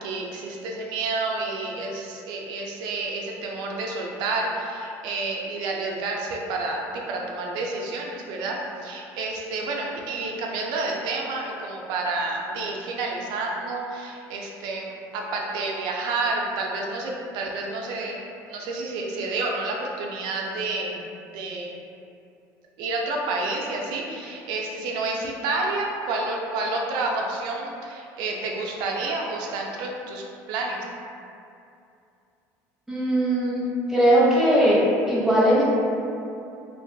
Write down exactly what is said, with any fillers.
que existe ese miedo y es, ese, ese temor de soltar eh, y de arriesgarse para, para tomar decisiones, ¿verdad? Este, bueno, y cambiando de tema, como para ir finalizando, este, aparte de viajar, tal vez no sé, tal vez no sé, no sé si se, se dé o no la oportunidad de, de ir a otro país y así, este, si no es Italia, ¿cuál, cuál otra opción eh, te gustaría o está dentro de tus planes? Mm, creo que igual en